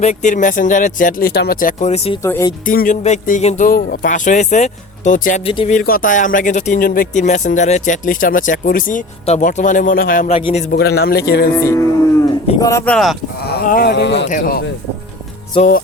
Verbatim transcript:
ব্যক্তির মেসেঞ্জারের chat list আমরা check করেছি, তো এই তিনজন ব্যক্তি কিন্তু পাস হয়েছে। তো চ্যাটজিটিভির কথায় আমরা কিন্তু তিনজন ব্যক্তির মেসেঞ্জারের চ্যাট লিস্ট আমরা চেক করেছি, তো বর্তমানে মনে হয় আমরা গিনিস বুকের নাম লিখে ফেলছি। কি কর আপনারা? তো